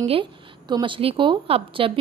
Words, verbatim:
तो मछली को आप जब भी